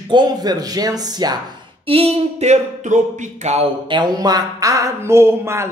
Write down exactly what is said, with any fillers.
convergência intertropical, é uma anomalia.